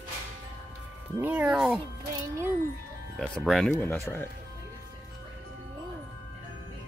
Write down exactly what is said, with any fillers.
Meow. That's a brand new. That's a brand new one. That's right.